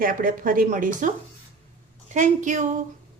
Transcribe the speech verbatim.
આપણે ફરી મળીશું. Thank you.